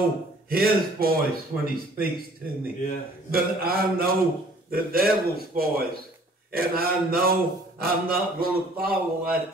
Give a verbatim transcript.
his voice when he speaks to me. Yeah. But I know the devil's voice. And I know I'm not going to follow that